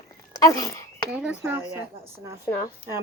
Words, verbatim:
Okay. Okay, that's enough. Yeah, that's enough. enough. Um,